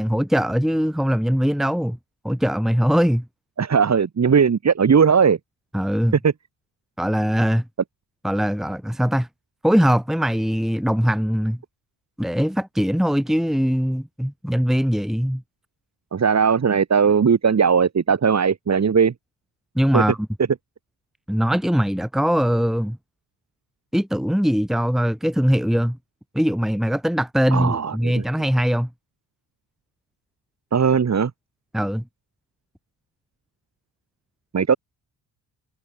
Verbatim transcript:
hỗ trợ chứ không làm nhân viên đâu, hỗ trợ mày thôi. Nhân viên rất là vui thôi. Ừ, gọi là gọi là gọi là sao ta, phối hợp với mày đồng hành để phát triển thôi chứ nhân viên gì. Không sao đâu, sau này tao build trên giàu rồi thì tao thuê mày mày làm nhân viên. Nhưng mà nói chứ mày đã có ờ, ý tưởng gì cho cái thương hiệu chưa? Ví dụ mày mày có tính đặt tên Ờ, nghe cho nó hay hay không? tên hả? Ừ. Mày có